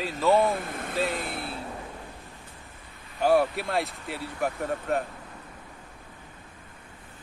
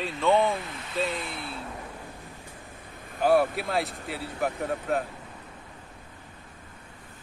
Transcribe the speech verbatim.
Tem non, tem... Ó, o que mais que tem ali de bacana pra...